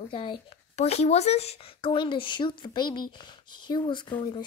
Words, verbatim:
Okay. But he wasn't sh going to shoot the baby. He was going to